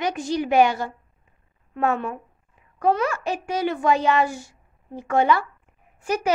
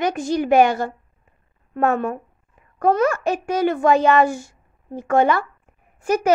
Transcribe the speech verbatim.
avec Gilbert. Maman, comment était le voyage, Nicolas? C'était